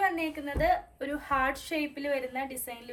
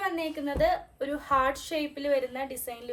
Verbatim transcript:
വന്നേക്കുന്നത് ഒരു ഹാർട്ട് ഷേപ്പിൽ വരുന്ന ഡിസൈനിൽ